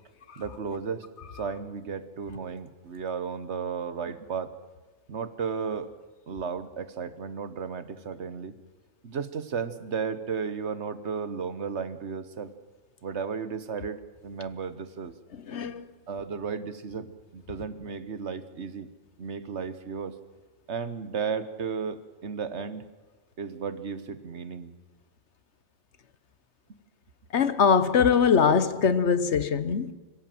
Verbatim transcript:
The closest sign we get to knowing we are on the right path. Not uh, loud excitement, not dramatic, certainly. Just a sense that uh, you are not uh, longer lying to yourself. Whatever you decided, remember this is uh, the right decision. Doesn't make your life easy, make life yours. And that, uh, in the end, is what gives it meaning. And after our last conversation,